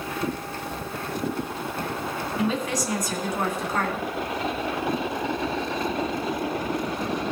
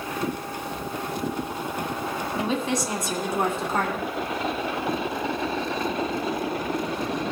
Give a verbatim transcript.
And with this answer, the dwarf departed.